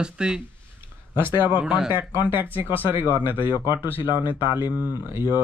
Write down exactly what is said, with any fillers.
जस्तै जस्तै अब कन्ट्याक्ट कन्ट्याक्ट चाहिँ कसरी गर्ने त यो कटु सिलाउने तालिम यो